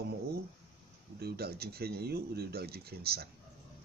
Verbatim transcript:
mũ đều đặc chính khen yếu đều đặc chính khen sẵn